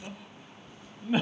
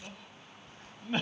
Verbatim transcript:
(no speech)